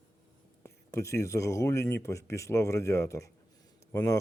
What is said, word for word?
по цій загогуліні пішла в радіатор. Вона